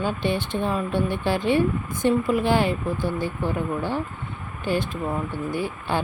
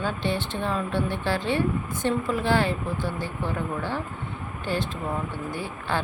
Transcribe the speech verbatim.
చాలా టేస్ట్గా ఉంటుంది కర్రీ, సింపుల్గా అయిపోతుంది. కూర కూడా టేస్ట్ బాగుంటుంది.